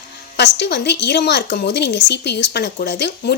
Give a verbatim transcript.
First வந்து ஈரமாக இருக்கும் போது நீங்கள் சீப்பு யூஸ் பண்ணக்கூடாது. முடி